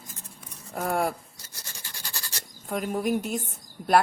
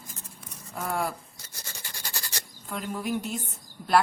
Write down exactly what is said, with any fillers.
uh, for removing these black